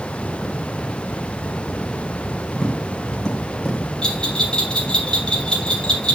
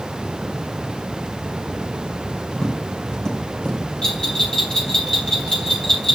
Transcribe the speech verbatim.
(no speech)